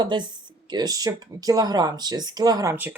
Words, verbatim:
десь щоб кілограмчик, з кілограмчик